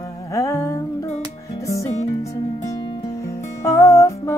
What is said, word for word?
handle the seasons of my